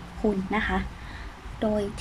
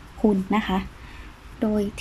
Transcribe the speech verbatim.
คุณนะคะโดย